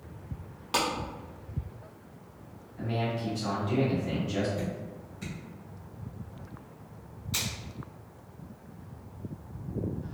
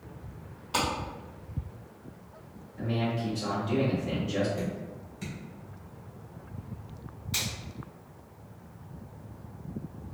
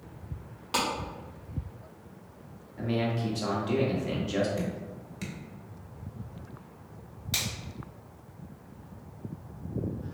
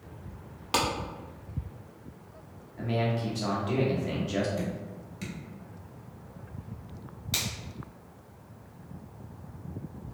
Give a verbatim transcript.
A man keeps on doing a thing just because.